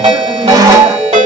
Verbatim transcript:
(no speech)